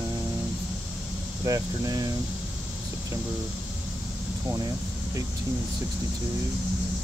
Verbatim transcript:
Good afternoon, September twentieth, eighteen sixty-two.